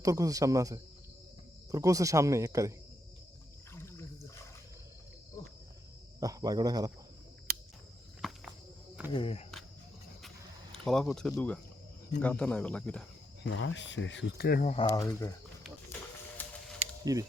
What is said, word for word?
তোর কোচের সামনে আছে, তোর কোচের সামনে একবারে। আহ ভাগ্যটা খারাপ, ফলা পড়ছে দুগা গাতা নাই গলা কিটা আসছে সুতে কি রে